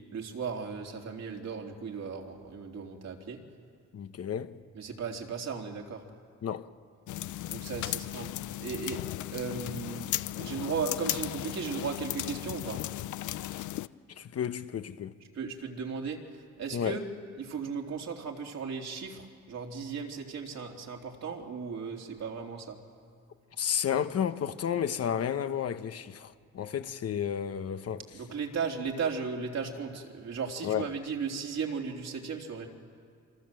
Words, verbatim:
Le soir, euh, sa famille elle dort, du coup il doit, il doit monter à pied. Ok. Mais c'est pas, c'est pas ça, on est d'accord? Non. Donc ça, ça c'est Et, et euh, j'ai le droit, comme c'est compliqué, j'ai le droit à quelques questions ou pas? Tu peux, tu peux, tu peux. Je peux, je peux te demander, est-ce ouais. que il faut que je me concentre un peu sur les chiffres, genre dixième, septième, c'est important ou euh, c'est pas vraiment ça? C'est un peu important, mais ça n'a rien à voir avec les chiffres. En fait, c'est... Euh, Donc l'étage, l'étage, l'étage compte. Genre si ouais. tu m'avais dit le sixième au lieu du septième, ça aurait...